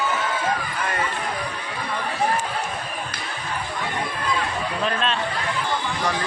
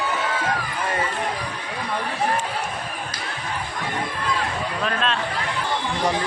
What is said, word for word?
ఎవరున్నా